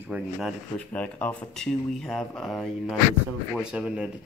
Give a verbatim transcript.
We're United pushback. Alpha two, we have uh, United seven four seven